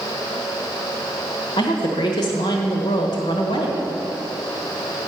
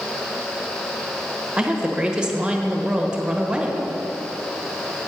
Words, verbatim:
I have the greatest mind in the world to run away.